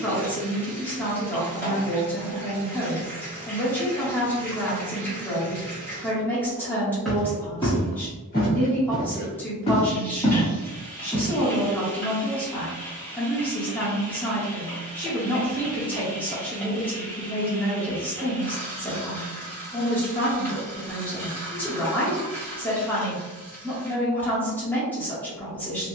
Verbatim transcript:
felt as if you started off without water and going home, and when she got out of the grounds into the road, where it makes a turn towards the parsonage, nearly opposite to Parson's Shed, she saw Lord Lufton on horseback, and Lucy standing beside him. "She would not think of taking such a liberty with Lady Meredith's things," said Fanny, almost frightened at the proposal. "To ride?" said Fanny, not knowing what answer to make to such a proposition.